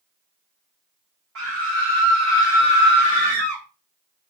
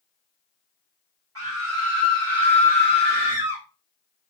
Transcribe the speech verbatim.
(no speech)